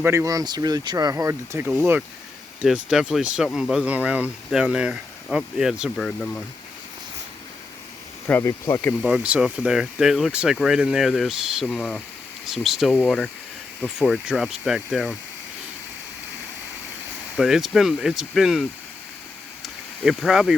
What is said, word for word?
Anybody wants to really try hard to take a look, there's definitely something buzzing around down there. Oh, yeah, it's a bird, never mind. Probably plucking bugs off of there. It looks like right in there there's some uh, some still water before it drops back down. But it's been, it's been, it probably